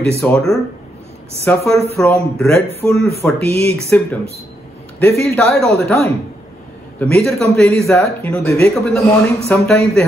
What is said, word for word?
disorder suffer from dreadful fatigue symptoms. They feel tired all the time. The major complaint is that, you know, they wake up in the morning, sometimes they